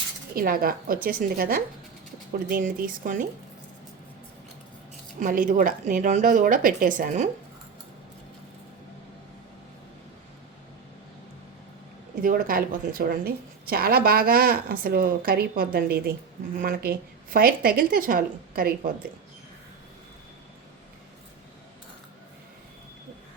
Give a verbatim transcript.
ఇలాగా వచ్చేసింది కదా. ఇప్పుడు దీన్ని తీసుకొని మళ్ళీ ఇది కూడా నేను రెండోది కూడా పెట్టేశాను. ఇది కూడా కాలిపోతుంది చూడండి. చాలా బాగా అసలు కరిగిపోద్దండి ఇది. మనకి ఫైర్ తగిలితే చాలు కరిగిపోద్ది.